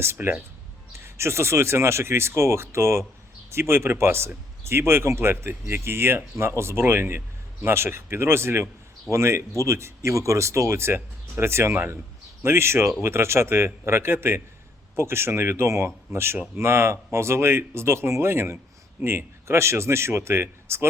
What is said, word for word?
сплять. Що стосується наших військових, то ті боєприпаси, ті боєкомплекти, які є на озброєнні наших підрозділів, вони будуть і використовуються раціонально. Навіщо витрачати ракети, поки що невідомо на що. На мавзолей з дохлим Леніним? Ні, краще знищувати склади.